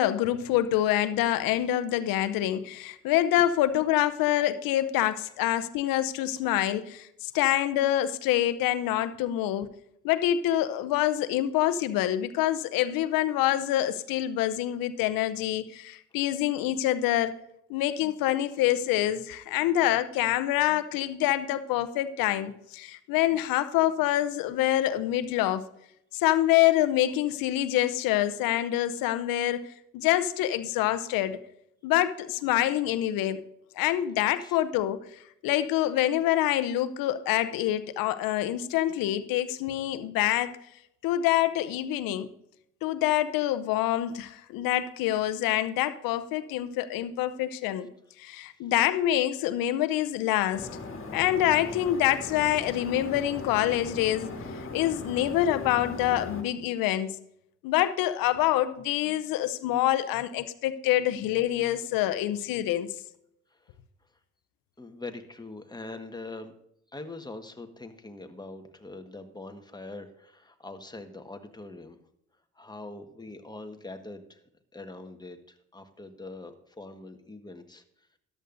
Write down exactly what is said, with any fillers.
a group photo at the end of the gathering, where the photographer kept ask, asking us to smile, stand uh, straight, and not to move. But it uh, was impossible because everyone was uh, still buzzing with energy, teasing each other, making funny faces, and the camera clicked at the perfect time when half of us were mid laugh, somewhere making silly gestures, and uh, somewhere just exhausted but smiling anyway. And that photo, like uh, whenever I look uh, at it, uh, uh, instantly takes me back to that evening, to that uh, warmth, that chaos, and that perfect imp- imperfection that makes memories last. And I think that's why remembering college days is never about the big events, but about these small, unexpected, hilarious uh, incidents. Very true. And um I was also thinking about uh, the bonfire outside the auditorium, how we all gathered around it after the formal events,